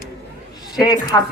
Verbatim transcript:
Sheikh Hasina